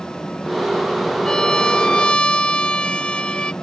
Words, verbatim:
(no speech)